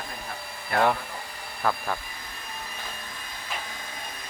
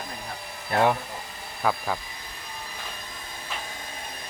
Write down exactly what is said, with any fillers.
อ๋อครับครับ